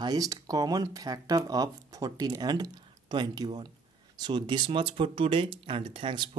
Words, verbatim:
highest common factor of fourteen and twenty-one. So this much for today, and thanks for